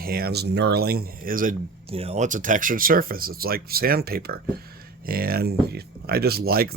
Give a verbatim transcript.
hands. Knurling is a, you know, it's a textured surface. It's like sandpaper. And I just like